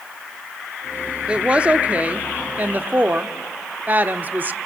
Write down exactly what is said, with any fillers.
It was okay, and the four, Adams was